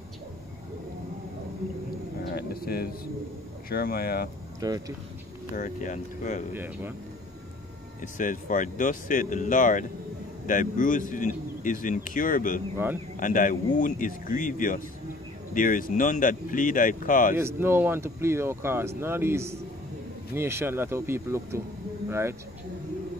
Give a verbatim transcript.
Alright, this is Jeremiah thirty. thirty and twelve. Yeah, what? It says, for thus saith the Lord, thy bruise is, in, is incurable, what? And thy wound is grievous. There is none that plead thy cause. There is no one to plead our cause. None of these nations that our people look to, right?